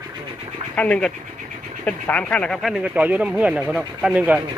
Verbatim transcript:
ขั้นหนึ่งก็เป็นสามขั้นนะครับขั้นหนึ่งก็จ่ออยู่น้ำเพื่อนนะคุณน้องขั้นหนึ่งก็